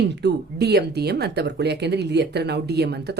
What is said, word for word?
into D M D M ಅಂತ ಬರ್ಕೊಳ್ಳಿ, ಯಾಕೆಂದ್ರೆ ಇಲ್ಲಿ ಹತ್ರ ನಾವು ಡಿ ಎಂ ಅಂತ